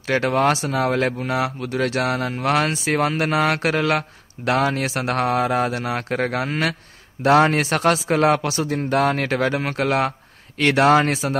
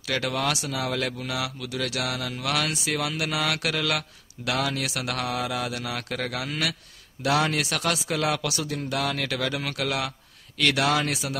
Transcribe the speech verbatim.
ට වාසනාව ලැබුණා. බුදුරජාණන් වහන්සේ වන්දනා කරලා දානීය සඳහා ආරාධනා කරගන්න. දානීය සකස් කළා. පසුදින දානයට වැඩම කළා. ඒ දානීය සඳහා